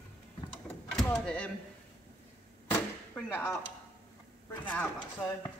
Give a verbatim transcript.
slide it in, bring that up, bring that out like so.